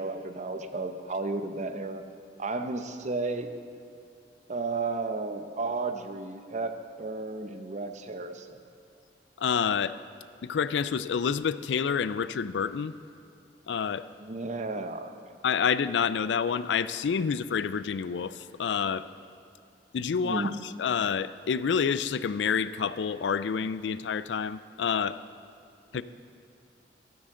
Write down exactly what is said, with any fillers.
After knowledge of Hollywood of that era, I'm going to say uh, Audrey Hepburn and Rex Harrison. Uh, the correct answer was Elizabeth Taylor and Richard Burton. Uh, yeah. I, I did not know that one. I've seen Who's Afraid of Virginia Woolf. Uh, did you watch? Uh, it really is just like a married couple arguing the entire time. Uh, have,